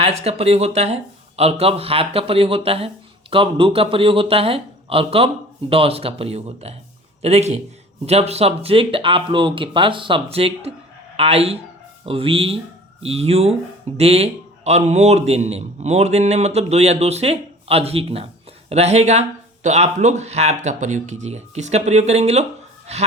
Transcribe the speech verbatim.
Has का प्रयोग होता है और कब हैव का प्रयोग होता है, कब डू का प्रयोग होता है और कब डॉज का प्रयोग होता है। तो देखिए, जब सब्जेक्ट आप लोगों के पास सब्जेक्ट आई, वी, यू, दे और more than name, more than name मतलब दो या दो से अधिक नाम रहेगा तो आप लोग हैव का प्रयोग कीजिएगा। किसका प्रयोग करेंगे लोग?